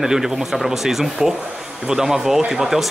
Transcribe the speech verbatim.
ali onde eu vou mostrar para vocês um pouco. Eu vou dar uma volta e vou até o